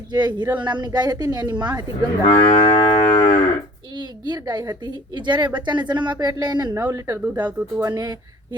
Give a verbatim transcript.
જે હિરલ નામની ગાય હતી ને એની માં હતી ગંગા, એ ગીર ગાય હતી. એ જ્યારે બચ્ચાને જન્મ આપ્યો એટલે એને નવ લીટર દૂધ આવતું હતું અને